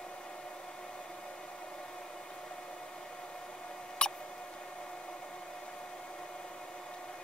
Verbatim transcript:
(no speech)